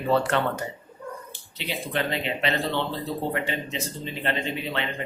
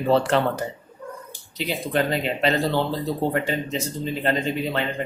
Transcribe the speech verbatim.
बहुत काम आता है। ठीक है, तो करना क्या है, पहले तो नॉर्मल जो कोफैक्टर जैसे तुमने निकाले थे भी माइनर